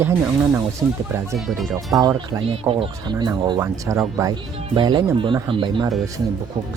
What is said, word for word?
Haino angna nango sinte project bari rok power khlaina kokrok sana nango wansa rok bai belai nambono hambai maro sini bukuk